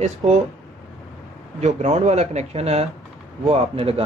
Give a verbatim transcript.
इसको जो ग्राउंड वाला कनेक्शन है वो आपने लगा